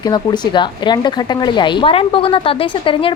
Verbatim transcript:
കുടിശ്ശിക രണ്ട് ഘട്ടങ്ങളിലായി വരാൻ പോകുന്ന തദ്ദേശ തെരഞ്ഞെടുപ്പ്